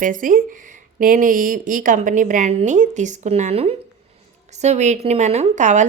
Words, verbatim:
చెప్పేసి నేను ఈ ఈ కంపెనీ బ్రాండ్ని తీసుకున్నాను. సో వీటిని మనం కావాలి